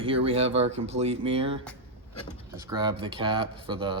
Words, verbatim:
Here we have our complete mirror. Just grab the cap for the